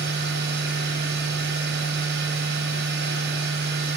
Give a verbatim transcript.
(no speech)